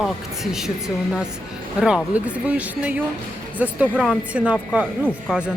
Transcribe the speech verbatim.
Акції, що це у нас равлик з вишнею. За сто грам ціна вка... ну, вказана